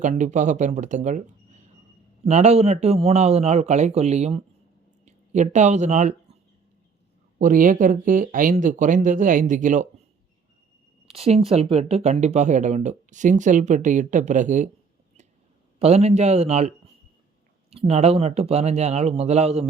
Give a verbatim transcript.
கண்டிப்பாக பயன்படுத்துங்கள். நடவு நட்டு மூணாவது நாள் களை கொல்லியும், எட்டாவது நாள் ஒரு ஏக்கருக்கு ஐந்து குறைந்தது ஐந்து கிலோ சிங்க் சல்பேட்டு கண்டிப்பாக இட வேண்டும். சிங்க் சல்பேட்டு இட்ட பிறகு பதினஞ்சாவது நாள் நடவு நட்டு பதினஞ்சாவது நாள் முதலாவது